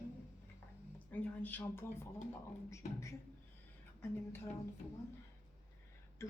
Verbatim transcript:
Yani şampuan falan da aldım çünkü. Annemin tarağını falan. Dur